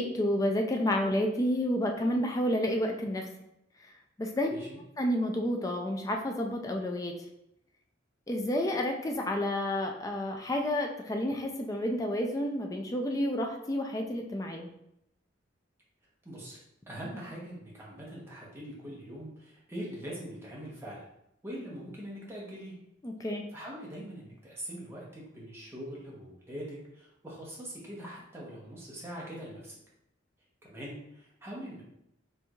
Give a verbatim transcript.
وباذاكر مع ولادي وب كمان باحاول ألاقي وقت لنفسي، بس دايمًا ماشي. حاسة إني مضغوطة ومش عارفة أضبّط أولوياتي. إزاي أركّز على آآ حاجة تخلّيني أحس ما بين توازن ما بين شغلي وراحتي وحياتي الاجتماعية؟ بصي، أهم حاجة إنك عامة تحددي كل يوم إيه اللي لازم يتعمل فعلا وإيه اللي ممكن إنك تأجليه. أوكي. فحاولي دايما إنك تقسمي وقتك بين الشغل وولادك، وخصصي كده حتى ولو نص ساعة كده لنفسك. كمان حاولي إنك